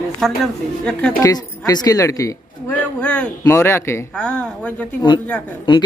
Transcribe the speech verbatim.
Surgeon थी एक किस किसकी लड़की? वे वे मौर्या के। हाँ, वो ज्योति मौर्या के। उनकी